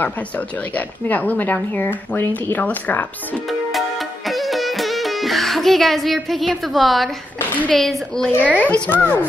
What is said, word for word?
Our pesto, it's really good. We got Luma down here waiting to eat all the scraps. Okay guys, we are picking up the vlog a few days later. Which one?